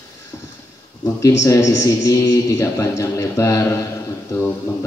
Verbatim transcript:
Mungkin saya di sini tidak panjang lebar untuk membahas